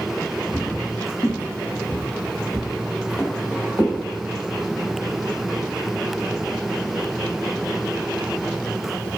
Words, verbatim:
(no speech)